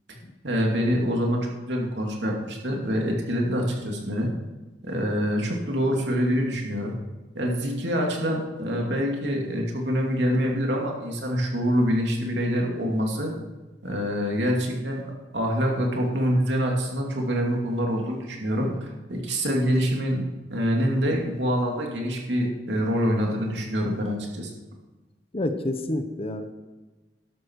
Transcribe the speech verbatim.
E, beni o zaman çok güzel bir konuşma yapmıştı ve etkiledi de açıkçası beni. E, çok da doğru söylediğini düşünüyorum. Yani zikri açıdan e, belki e, çok önemli gelmeyebilir ama insanın şuurlu, bilinçli bireyler olması e, gerçekten ahlak ve toplumun düzeni açısından çok önemli konular olduğunu düşünüyorum. Ve kişisel gelişiminin de bu alanda geniş bir e, rol oynadığını düşünüyorum ben açıkçası. Ya kesinlikle yani.